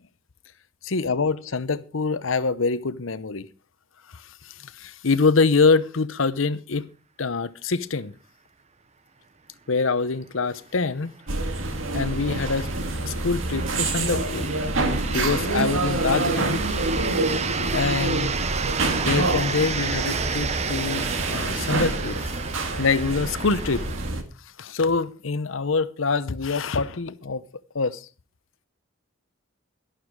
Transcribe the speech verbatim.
See, about Sandakpur, I have a very good memory. It was the year two thousand eight, uh, sixteen, where I was in class ten, and we had a school trip to Sandakpur because I was in Rajasthan, and there from there we had a trip to Sandakpur, like it was a school trip. So in our class, we are forty of us.